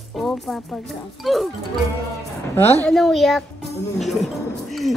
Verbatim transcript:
Oo, Papa Gab. Ha? Anong iyak? Anong iyak?